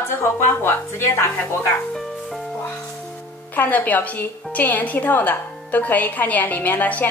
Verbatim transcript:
之后关火，直接打开锅盖。哇，看着表皮晶莹剔透的，都可以看见里面的鲜